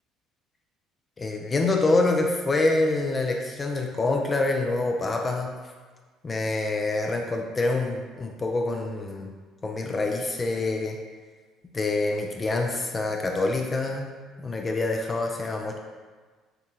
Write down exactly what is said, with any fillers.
Eh, viendo todo lo que fue la elección del cónclave, el nuevo papa, me reencontré un, un poco con, con mis raíces de mi crianza católica, una que había dejado hace mucho.